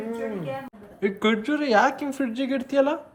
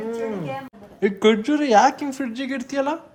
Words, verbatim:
ಈ ಖರ್ಜೂರ ಯಾಕೆ ಹಿಂಗೆ ಫ್ರಿಡ್ಜಿಗೆ ಇಡ್ತೀಯಲ್ಲ?